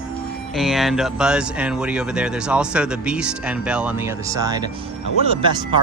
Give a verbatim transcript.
and uh, Buzz and Woody over there. There's also the Beast and Belle on the other side. Uh, one of the best parks